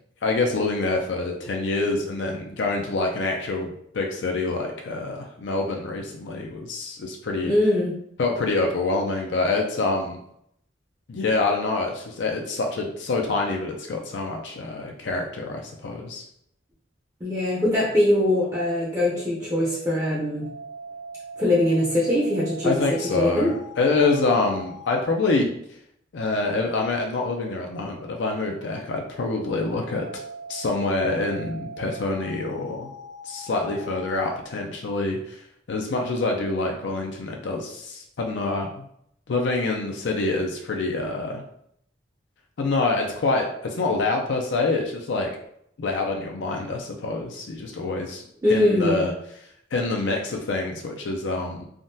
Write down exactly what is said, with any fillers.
I guess living there for ten years and then going to like an actual big city like uh, Melbourne recently was is pretty Mm. felt pretty overwhelming. But it's um yeah, I don't know. It's just it's such a so tiny, but it's got so much uh, character, I suppose. Yeah. Would that be your uh, go-to choice for um for living in a city if you had to I choose a think city to live in? so. It is. Um, I'd probably. Uh, if, I mean, I'm not living there at the moment, but if I moved back, I'd probably look at somewhere in Petone or slightly further out potentially. As much as I do like Wellington, it does. I don't know. Living in the city is pretty. Uh, I don't know. It's quite. It's not loud per se. It's just like loud in your mind, I suppose. You're just always in Mm. the in the mix of things, which is um